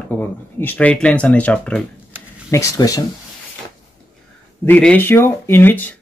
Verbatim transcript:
ಈ straight lines ಅನ್ನೋ chapter ಅಲ್ಲಿ. Next question, the ratio in which